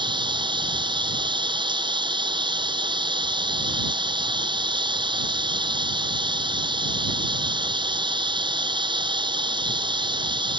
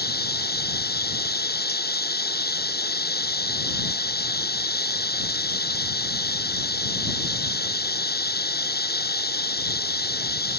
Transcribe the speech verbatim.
(no speech)